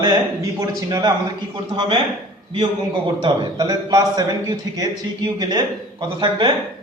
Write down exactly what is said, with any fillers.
তাহলে বিপরীত চিহ্ন হলে আমাদের কি করতে হবে বিয়োগ অঙ্ক করতে হবে তাহলে প্লাস সেভেন কিউ থেকে থ্রি কিউ গেলে কত থাকবে